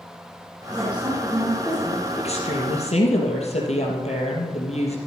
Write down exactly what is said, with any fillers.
Extremely singular, said the young Baron, the mused